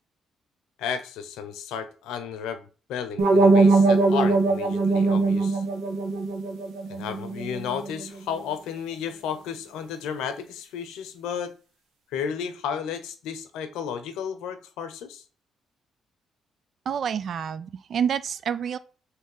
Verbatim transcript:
Exosomes start unraveling in ways that aren't immediately obvious. And have you noticed how often media focus on the dramatic species but rarely highlights these ecological workhorses? Oh, I have. And that's a real